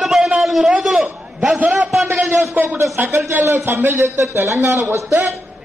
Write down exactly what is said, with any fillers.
ముప్పై నాలుగు రోజులు దసరా పండుగలు చేసుకోకుండా సకల జిల్లా సమ్మెలు చేస్తే తెలంగాణ వస్తే